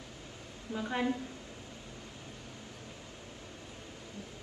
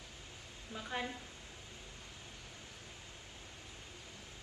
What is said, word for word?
Makan.